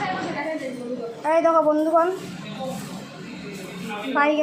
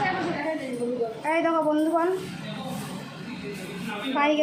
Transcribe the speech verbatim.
এই দেখো বন্ধুগণ বাইক